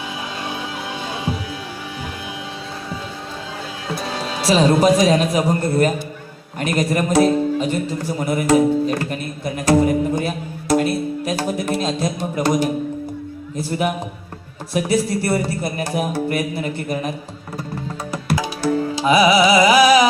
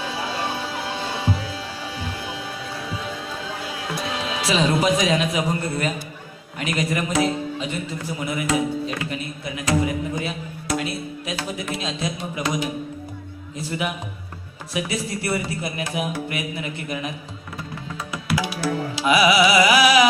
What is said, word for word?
चला रूपाचं ध्यानाचा अभंग घेऊया आणि गजरामध्ये अजून तुमचं मनोरंजन या ठिकाणी करण्याचा प्रयत्न करूया आणि त्याच पद्धतीने अध्यात्म प्रबोधन हे सुद्धा सद्यस्थितीवरती करण्याचा प्रयत्न नक्की करणार. आ